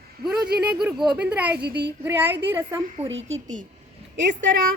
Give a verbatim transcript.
ਗੁਰੂ ਜੀ ਨੇ ਗੁਰੂ ਗੋਬਿੰਦ ਰਾਏ ਜੀ ਦੀ ਗੁਰਿਆਈ ਦੀ ਰਸਮ ਪੂਰੀ ਕੀਤੀ। ਇਸ ਤਰ੍ਹਾਂ